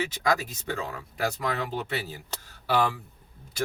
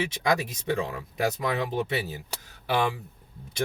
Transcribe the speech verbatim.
I think he spit on him. That's my humble opinion. Um, just